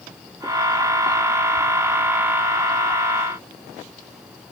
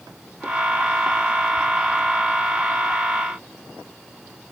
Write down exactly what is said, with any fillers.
(no speech)